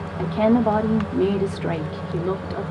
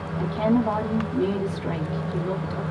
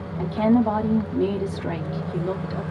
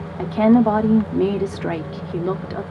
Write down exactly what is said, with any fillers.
And can the body made a strike. He looked up